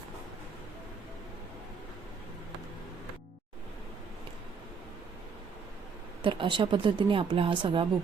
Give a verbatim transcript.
तर अशा पद्धतीने आपला हा सगळा